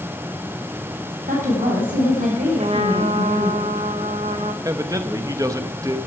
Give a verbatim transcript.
Doctor Wallace finished every experience. Evidently, he doesn't.